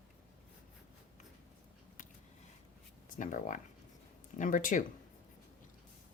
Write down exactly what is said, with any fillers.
It's number one. Number two.